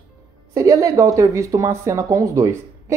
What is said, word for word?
Seria legal ter visto uma cena com os dois.